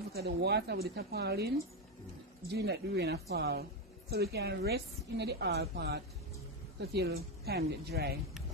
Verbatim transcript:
Look at the water with the tarpaulin during that the rain fall. So we can rest in the all part until time get dry.